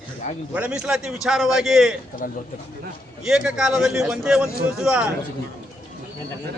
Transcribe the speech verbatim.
ಒಳ ಮೀಸಲಾತಿ ವಿಚಾರವಾಗಿ ಏಕಕಾಲದಲ್ಲಿ ಒಂದೇ ಒಂದು